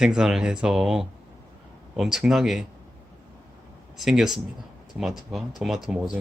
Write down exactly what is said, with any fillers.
생산을 해서 엄청나게 생겼습니다. 토마토가 토마토 모종